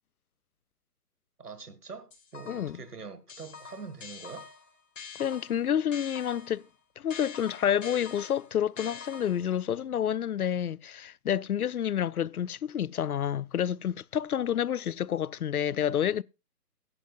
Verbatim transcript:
아 진짜? 그럼 응. 어떻게 그냥 부탁하면 되는 거야? 그냥 김 교수님한테 평소에 좀 잘 보이고 수업 들었던 학생들 위주로 써준다고 했는데 내가 김 교수님이랑 그래도 좀 친분이 있잖아. 그래서 좀 부탁 정도는 해볼 수 있을 것 같은데 내가 너에게